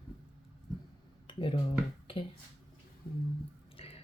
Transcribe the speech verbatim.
이렇게 음.